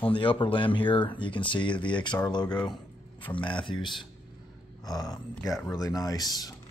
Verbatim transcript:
On the upper limb here, you can see the V X R logo from Mathews. Uh, got really nice